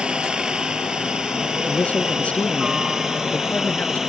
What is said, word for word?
This was the steering wheel. The car would have